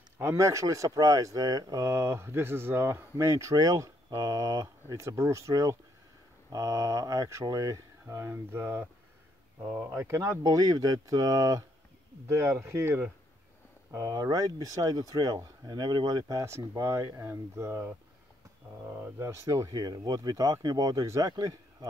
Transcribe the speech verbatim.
I'm actually surprised that uh, this is a main trail. Uh, it's a Bruce trail uh, actually, and uh, uh, I cannot believe that uh, they are here uh, right beside the trail and everybody passing by, and uh, uh, they're still here. What we're talking about exactly,